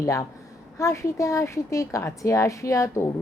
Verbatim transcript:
হাসিতে হাসিতে কাছে আসিয়া তরু